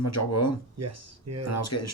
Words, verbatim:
my job at home. Yes. Yeah. And I was getting